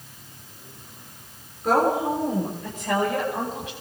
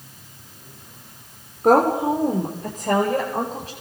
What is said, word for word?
Go home, I tell you, Uncle